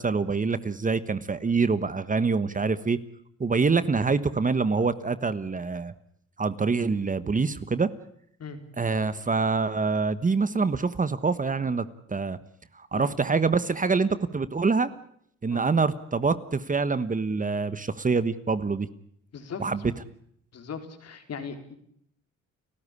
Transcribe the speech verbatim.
وبين لك ازاي كان فقير وبقى غني ومش عارف ايه، وبين لك نهايته كمان لما هو اتقتل آه، عن طريق البوليس وكده. مم. آه، فدي مثلا بشوفها ثقافة، يعني انا ات- عرفت حاجة. بس الحاجة اللي انت كنت بتقولها ان انا ارتبطت فعلا بال- بالشخصية دي، بابلو دي، بالظبط. وحبيتها. بالظبط. يعني